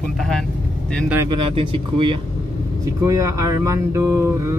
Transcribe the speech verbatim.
puntahan. Yan driver natin si Kuya. Si Kuya Armando